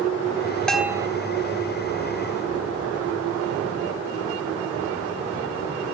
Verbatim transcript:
(no speech)